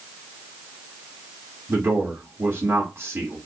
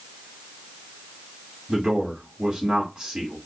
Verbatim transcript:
The door was not sealed.